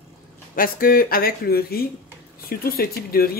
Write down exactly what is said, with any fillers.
Parce que avec le riz, surtout ce type de riz,